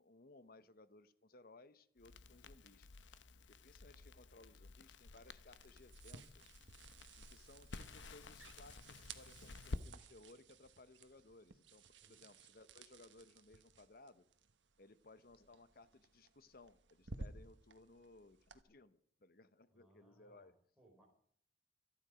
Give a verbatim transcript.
um ou mais jogadores com os heróis e outros com os zumbis. E principalmente quem controla os zumbis tem várias cartas de eventos, que são tipo coisas clássicas que podem acontecer no terror e que atrapalham os jogadores. Então, por exemplo, se tiver dois jogadores no mesmo quadrado, ele pode lançar uma carta de discussão. Eles pedem o turno discutindo, tá ligado? Ah, aqueles heróis. Pô,